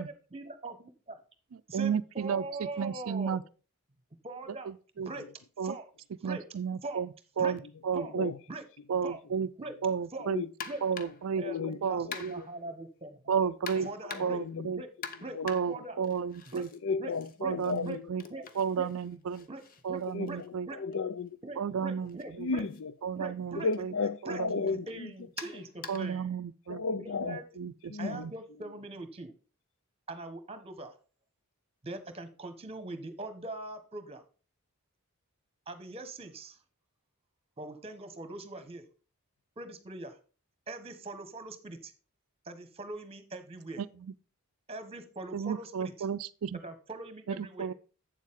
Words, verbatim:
Any pillar of sickness in my break, fall, sickness in my fall, fall, fall, break, fall, break, fall, break, fall, break, fall, fall, break, fall, break, fall, fall, break, fall down and break, fall down and break, fall down and break, fall down and break, fall down and break, fall down and break, fall down and break. I have just seven minutes with you, and I will hand over. Then I can continue with the other program. I've been here six, but we thank God for those who are here. Pray this prayer. Every follow, follow spirit that is following me everywhere. Every follow, follow spirit that are following me everywhere.